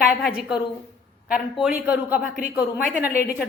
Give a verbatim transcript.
काय भाजी करू, कारण पोळी करू का भाकरी करू, माहिती आहे ना लेडीजच्या